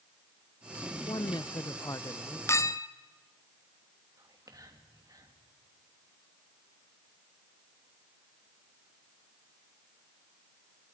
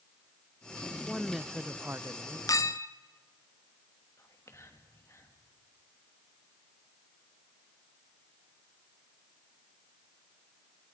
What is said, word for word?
One method of hardening.